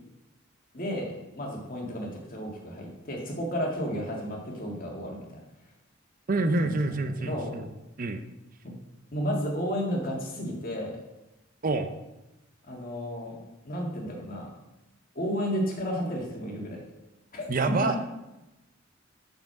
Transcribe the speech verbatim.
でまずポイントがめちゃくちゃ大きく入って、そこから競技が始まって競技が終わるみたいな。うんうんうんうんうん。もうまず応援がガチすぎて、おあのー、なんて言うんだろうな、応援で力張ってる人もいるぐらい。やば